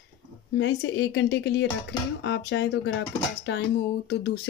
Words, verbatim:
मैं इसे एक घंटे के लिए रख रही हूँ। आप चाहें तो अगर आपके पास टाइम हो तो दूसरे